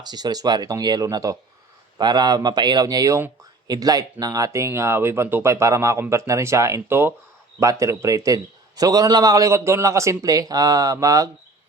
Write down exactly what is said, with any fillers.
accessories wire, itong yellow na to. Para mapailaw niya yung headlight ng ating uh, Wave one twenty-five para maka-convert na rin siya into battery operated. So, ganun lang mga kalikot, ganun lang kasimple uh, mag